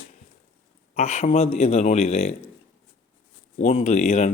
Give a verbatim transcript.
அஹ்மத் என்ற நூலிலே ஒன்று இரண்டு